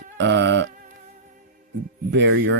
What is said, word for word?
uh, bear your